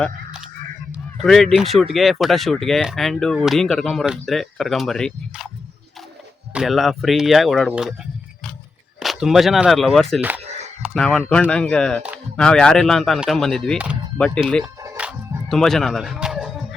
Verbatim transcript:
Pre wedding ಶೂಟ್ಗೆ photo ಶೂಟ್ಗೆ and ಹುಡುಗಿನ ಕರ್ಕೊಂಬರೋದಿದ್ರೆ ಕರ್ಕೊಂಬರ್ರಿ. ಇಲ್ಲೆಲ್ಲ ಫ್ರೀಯಾಗಿ ಓಡಾಡ್ಬೋದು. ತುಂಬ ಜನ ಅದಾರ ಲವರ್ಸ್ ಇಲ್ಲಿ. ನಾವು ಅಂದ್ಕೊಂಡಂಗೆ ನಾವು ಯಾರಿಲ್ಲ ಅಂತ ಅನ್ಕೊಂಡು ಬಂದಿದ್ವಿ, ಬಟ್ ಇಲ್ಲಿ ತುಂಬ ಜನ ಅದಾರೆ.